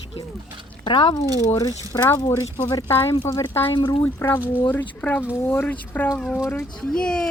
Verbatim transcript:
Праворуч, праворуч, повертаємо, повертаємо руль, праворуч, праворуч, праворуч. Є!